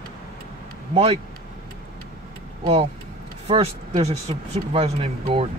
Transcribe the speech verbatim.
Mike, well, first there's a supervisor named Gordon.